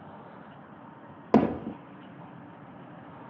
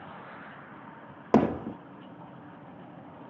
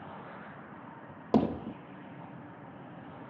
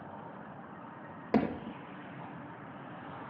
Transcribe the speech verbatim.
(no speech)